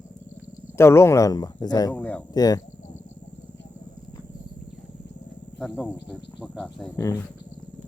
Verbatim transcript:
เจ้าลงแล้วบ่ใช่ลงแล้วเด้อท่านลงประกาศใส่อืม